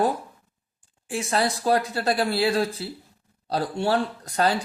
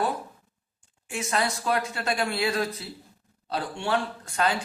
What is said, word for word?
এই sine square থিটাটাকে আমি এ ধরছি আর ওয়ান সাইন